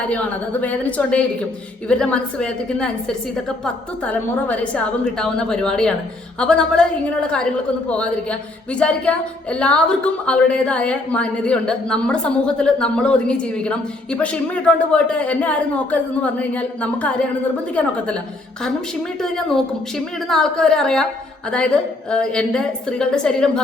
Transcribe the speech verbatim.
കാര്യമാണത്. അത് വേദനിച്ചുകൊണ്ടേയിരിക്കും. ഇവരുടെ മനസ്സ് വേദനിക്കുന്ന അനുസരിച്ച് ഇതൊക്കെ പത്ത് തലമുറ വരെ ശാപം കിട്ടാവുന്ന പരിപാടിയാണ്. അപ്പോൾ നമ്മൾ ഇങ്ങനെയുള്ള കാര്യങ്ങൾക്കൊന്നും പോകാതിരിക്കുക. വിചാരിക്കുക എല്ലാവർക്കും അവരുടേതായ മാന്യതയുണ്ട്. നമ്മുടെ സമൂഹത്തിൽ നമ്മൾ ഒതുങ്ങി ജീവിക്കണം. ഇപ്പൊ ഷിമ്മി ഇട്ടുകൊണ്ട് പോയിട്ട് എന്നെ ആരും നോക്കരുതെന്ന് പറഞ്ഞു കഴിഞ്ഞാൽ നമുക്ക് ആരെയും അങ്ങനെ നിർബന്ധിക്കാൻ ഒക്കത്തില്ല. കാരണം ഷിമ്മി ഇട്ട് കഴിഞ്ഞാൽ നോക്കും. ഷിമ്മി ഇടുന്ന ആൾക്കാരെ അറിയാം. അതായത് എൻ്റെ സ്ത്രീകളുടെ ശരീരം